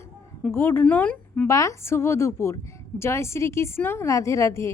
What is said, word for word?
Good নুন বা শুভ দুপুর। জয় শ্রীকৃষ্ণ, রাধে রাধে।